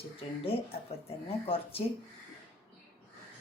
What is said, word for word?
വെച്ചിട്ടുണ്ട്. അപ്പോൾ തന്നെ കുറച്ച്